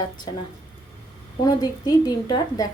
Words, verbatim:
যাচ্ছে না, কোনো দিক দিয়ে ডিমটার দেখা